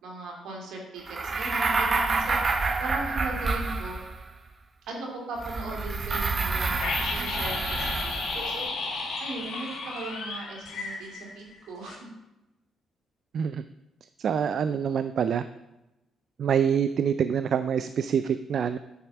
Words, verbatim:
mga concert tickets ganyan, ganyan. So, parang ang gagawin ko, ano ko papanoorin ko yung mga sinishare nila sa feed ko. So, ayun nakikita ko yung mga S-M-P sa feed ko. Mm. Sa ano naman pala, may tinitignan kang mga specific na ano